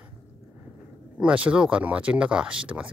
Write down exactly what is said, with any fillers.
今静岡の街の中走ってます。